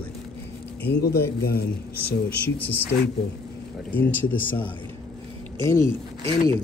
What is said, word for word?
Angle that gun so it shoots a staple into the side. Any, any of